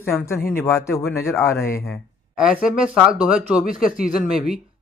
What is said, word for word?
सैमसन ही निभाते हुए नजर आ रहे हैं। ऐसे में साल दो हज़ार चौबीस के सीजन में भी